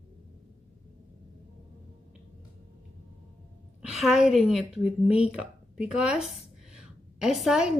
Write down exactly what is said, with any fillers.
hiding it with makeup, because as I